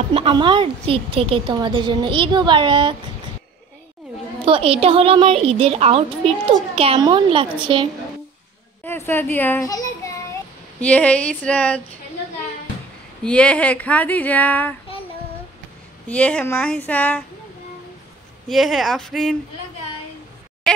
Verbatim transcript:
আমার দিক থেকে তোমাদের জন্য ঈদ মোবারক। তো এটা হলো আমার ঈদের আউটফিট। তো কেমন লাগছে? सादिया, ये है इसरात, ये है खादिजा, ये है माहिसा, ये है आफरीन।